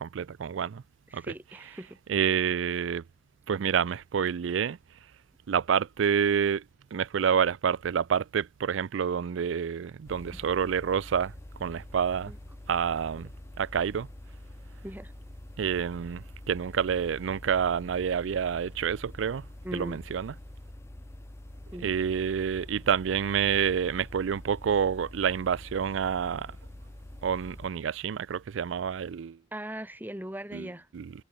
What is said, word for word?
completa con Wano. Okay. Sí. Eh, pues mira, me spoileé la parte, me spoileé varias partes. La parte, por ejemplo, donde, donde Zoro le roza con la espada a, a Kaido. Yeah. Eh, que nunca le nunca nadie había hecho eso, creo, que mm. lo menciona. Mm. Eh, y también me, me spoileó un poco la invasión a On, Onigashima, creo que se llamaba el... Ah, sí, el lugar de allá. El,